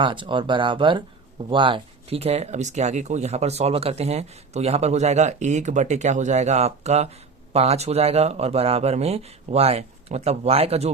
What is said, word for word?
पाँच और बराबर y। ठीक है, अब इसके आगे को यहाँ पर सॉल्व करते हैं तो यहाँ पर हो जाएगा एक बटे क्या हो जाएगा आपका पाँच हो जाएगा और बराबर में y, मतलब y का जो